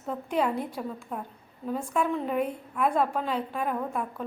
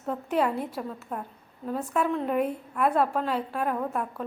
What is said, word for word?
भक्ती आणि चमत्कार. नमस्कार मंडळी, आज आपण ऐकणार आहोत अक्कल